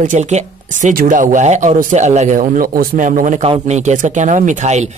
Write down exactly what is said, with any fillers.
चल के से जुड़ा हुआ है और उससे अलग है, उन लोग उसमें हम लोगों ने काउंट नहीं किया। इसका क्या नाम है? मिथाइल।